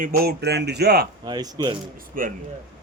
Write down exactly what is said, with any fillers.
બહુ ટ્રેન્ડ છે આ સ્ક્વેર સ્ક્વેર